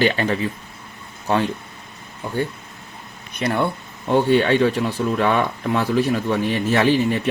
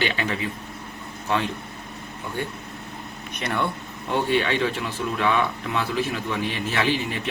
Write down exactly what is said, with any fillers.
interview ကောင်းပြီ okay ရှင်းတော့ okay အဲ့တော့ကျွန်တော်ဆိုလိုတာဓမ္မဆိုလို့ရှိရင်တော့သူကနေနေရာလေးအနေနဲ့ပြ